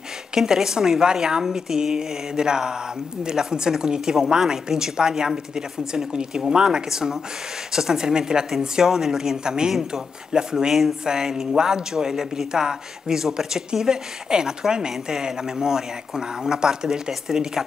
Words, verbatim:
che interessano i vari ambiti eh, della, della funzione cognitiva umana, i principali ambiti della funzione cognitiva umana, che sono sostanzialmente l'attenzione, l'orientamento, mm-hmm. l'affluenza, il linguaggio e le abilità visuo-percettive, e naturalmente la memoria. Ecco, una, una parte del test è dedicata